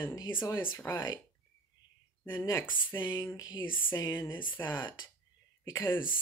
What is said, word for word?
And he's always right. The next thing he's saying is that because